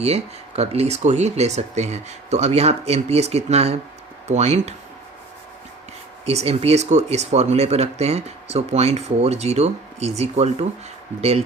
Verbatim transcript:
ये कर इसको ही ले सकते हैं। तो अब यहाँ एम पी एस कितना है, पॉइंट, इस एम पी एस को इस फॉर्मूले पर रखते हैं। So point four zero is equal to delta